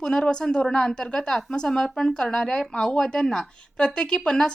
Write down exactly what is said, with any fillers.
पुनर्वसन धोरणाअंतर्गत आत्मसमर्पण करणाऱ्या माओवाद्यांना प्रत्येकी पन्नास